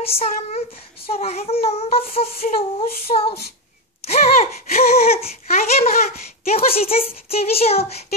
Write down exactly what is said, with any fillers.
sammen, så der er ikke nogen, der får fluesovs. Hej Emma, det er Rositas T V-show.